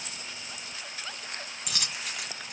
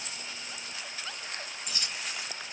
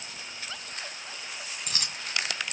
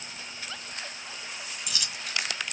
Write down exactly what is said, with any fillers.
(no speech)